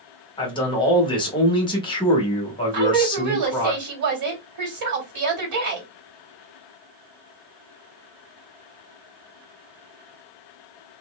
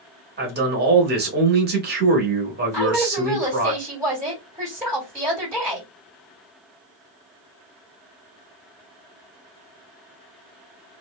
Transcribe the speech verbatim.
I've done all this only to cure you of I your heard silly Marilla say pride. she wasn't herself the other day.